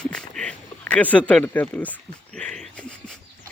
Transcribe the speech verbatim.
कसं तोडत्यात ऊस.